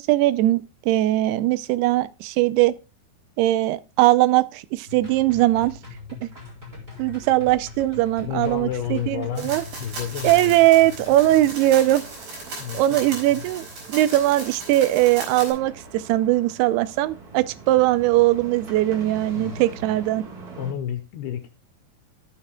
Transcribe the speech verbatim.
severim. Eee, mesela şeyde, eee, ağlamak istediğim zaman, duygusallaştığım zaman, ağlamak Vedalı Oyun istediğim falan zaman izledin mi? evet, onu izliyorum. Onu Evet. izledim. Ne zaman işte eee, ağlamak istesem, duygusallaşsam açıp babam ve oğlumu izlerim yani tekrardan. Onun bir, bir iki